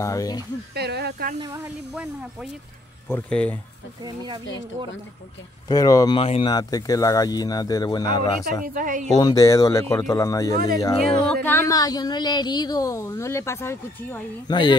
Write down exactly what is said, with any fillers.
Está bien. Pero esa carne va a salir buena, ese pollito. ¿Por qué? Porque mira bien gorda. Pero imagínate que la gallina de buena raza, un dedo le cortó la Nayeli ya. No, cama, yo no le he herido, no le he pasado el cuchillo ahí. Nayeli.